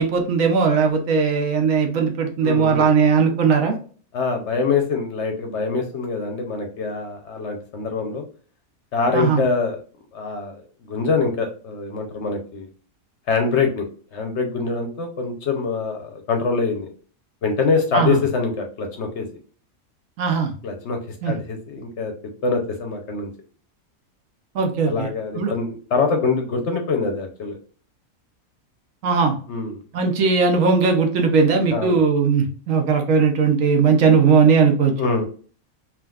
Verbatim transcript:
అయిపోతుందేమో లేకపోతే ఏమన్నా ఇబ్బంది పెడుతుందేమో అలా హ్మ్. అని అనుకున్నారా? ఆ! భయమేసింది. లైట్‌గా భయమేస్తుంది గదండీ! మనకి ఆహ్, అలాంటి సందర్భంలో. కారు ఆహా! ఇంకా ఆహ్, గుంజానింకా ఆహ్, ఏమంటారు మనకి హ్యాండ్ బ్రేక్‌ని. హ్యాండ్ బ్రేక్ గుంజడంతో కొంచెం ఆహ్, కంట్రోల్ అయింది. వెంటనే స్టార్ట్ ఆహా! చేసేసానింకా క్లచ్ నొక్కేసి. ఆహా! క్లచ్ నొక్కి హ్మ్. స్టార్ట్ చేసి ఇంకా తిప్పుకొనొచ్చేసాం అక్కడి నుంచి. ఓకే. ఓకే. అలాగా అది ఇప్పుడు కొన్ తర్వాత గుండు గుర్తుండిపోయిందది యాక్చువల్‌గా. ఆహా! హ్మ్. మంచి అనుభవంగా గుర్తుండిపోయిందా మీకు? అవును. ఒక రకమైనటువంటి మంచి అనుభవం అని అనుకోవచ్చు. హ్మ్.